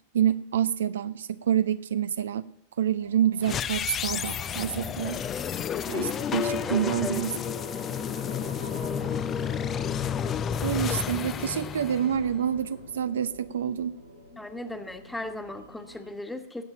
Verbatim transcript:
Yine Asya'da işte Kore'deki mesela Korelilerin güzel şarkılar öyle işte. Teşekkür ederim var ya bana da çok güzel destek oldun. Ya ne demek? Her zaman konuşabiliriz. Kesin